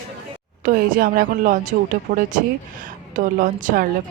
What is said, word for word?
তো এই যে আমরা এখন লঞ্চে উঠে পড়েছি। তো লঞ্চ ছাড়লে